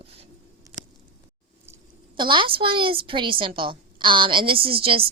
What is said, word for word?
The last one is pretty simple, um, and this is just